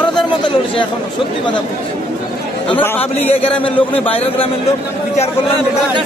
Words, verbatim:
মতো লড়ছে এখন, সত্যি কথা বলছি। আমরা পাবলিক এই গ্রামের লোক নেই, বাইরের গ্রামের লোক বিচার করলাম।